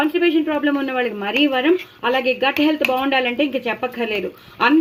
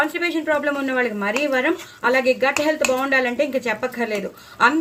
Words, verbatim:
Constipation problem ఉన్న వాళ్ళకి మరీ వరం. అలాగే గట్ హెల్త్ బాగుండాలంటే ఇంకా చెప్పక్కర్లేదు.